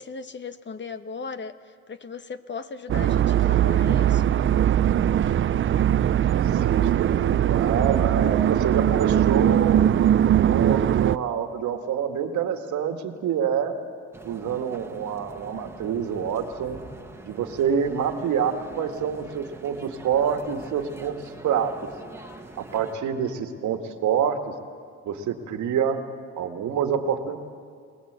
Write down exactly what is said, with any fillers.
preciso te responder agora para que você possa ajudar a gente a entender isso. Você já começou de uma forma bem interessante, que é, usando uma, uma matriz, o Watson, de você mapear quais são os seus pontos fortes e seus pontos fracos. A partir desses pontos fortes, você cria algumas oportunidades.